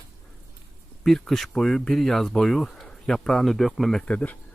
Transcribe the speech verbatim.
bir kış boyu, bir yaz boyu yaprağını dökmemektedir.